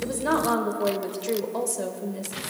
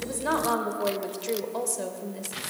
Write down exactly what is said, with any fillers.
It was not long before he withdrew also from this